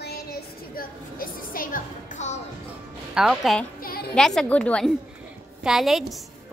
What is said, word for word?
plan is to go is to save up for college. Okay, that's a good one. College.